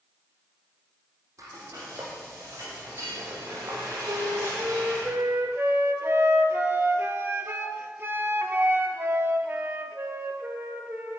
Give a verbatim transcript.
(no speech)